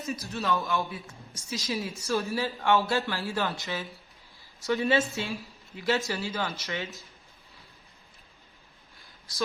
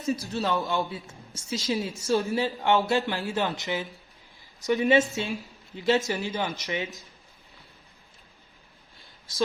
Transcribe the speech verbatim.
thing to do now, I'll be stitching it. So the ne I'll get my needle and thread. So the next thing, you get your needle and thread.